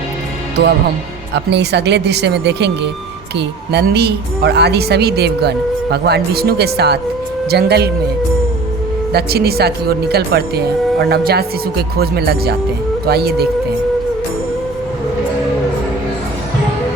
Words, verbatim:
तो अब हम अपने इस अगले दृश्य में देखेंगे कि नंदी और आदि सभी देवगण भगवान विष्णु के साथ जंगल में दक्षिण दिशा की ओर निकल पड़ते हैं और नवजात शिशु के खोज में लग जाते हैं। तो आइए देखते हैं।